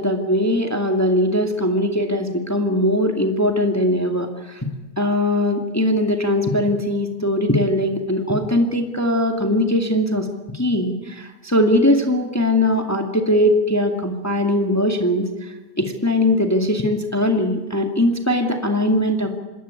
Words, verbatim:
The way uh, the leaders communicate has become more important than ever. Uh, even in the transparency, storytelling, and authentic uh, communications are key. So, leaders who can uh, articulate their compelling versions, explaining the decisions early, and inspire the alignment